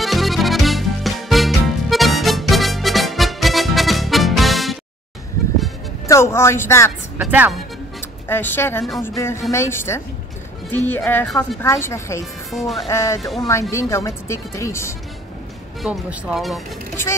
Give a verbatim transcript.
Oranje wat. Vertel. Uh, Sharon, onze burgemeester, die uh, gaat een prijs weggeven voor uh, de online bingo met de dikke Dries. Donderstraal op. Ik zweer